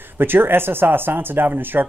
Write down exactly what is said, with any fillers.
But your S S I Science of Diving instructor